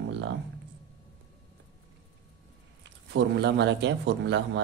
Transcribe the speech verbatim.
formula formula हमारा क्या है, फॉर्मूला हमारा